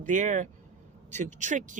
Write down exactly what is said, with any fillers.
there to trick